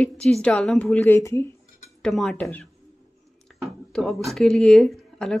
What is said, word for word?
एक चीज़ डालना भूल गई थी, टमाटर। तो अब उसके लिए अलग